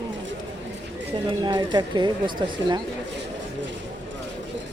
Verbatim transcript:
চেনেন না এটাকে বুঝতেছি না।